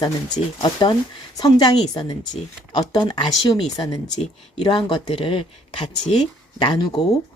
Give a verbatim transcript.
있었는지, 어떤 성장이 있었는지, 어떤 아쉬움이 있었는지 이러한 것들을 같이 나누고